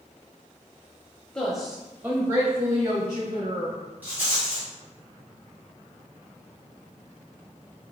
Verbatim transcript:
Thus, ungratefully, O Jupiter,